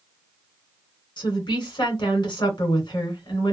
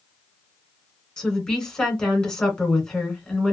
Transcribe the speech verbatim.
So the Beast sat down to supper with her, and when